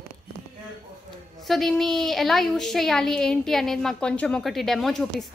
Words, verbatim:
So దీన్ని ఎలా use చేయాలి ఏంటి అనేది మాకు కొంచెం ఒకటి డెమో చూపిస్తాను.